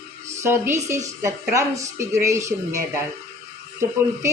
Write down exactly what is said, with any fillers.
So this is the Transfiguration medal to fulfill